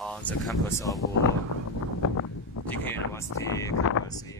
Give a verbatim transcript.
on the campus of Deakin University campus in